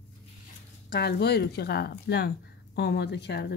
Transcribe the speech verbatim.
قلبایی رو که قبلا آماده کرده